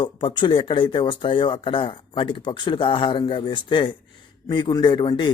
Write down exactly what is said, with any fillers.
పక్షులు ఎక్కడైతే వస్తాయో అక్కడ వాటికి పక్షులకు ఆహారంగా వేస్తే మీకుండేటువంటి